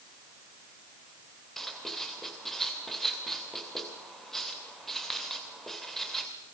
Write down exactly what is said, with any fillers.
(no speech)